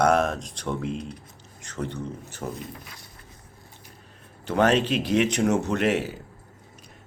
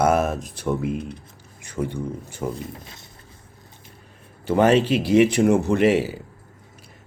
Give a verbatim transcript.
আজ ছবি, শুধু ছবি। তোমায় কি গিয়েছো ভুলে,